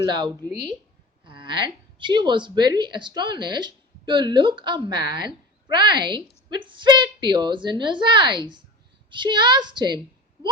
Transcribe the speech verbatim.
loudly, and she was very astonished to look a man crying with fake tears in his eyes. She asked him,